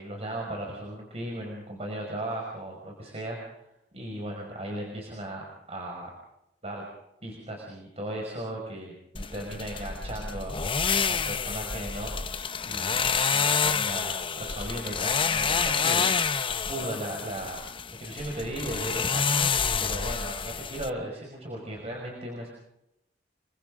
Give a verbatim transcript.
los llaman para resolver un crimen, un compañero de trabajo, lo que sea, y bueno, ahí le empiezan a, a dar pistas y todo eso que termina enganchando a los personajes, ¿no? Y termina resolviendo y tal. La, la institución que te digo, pero bueno, no te quiero decir mucho porque realmente una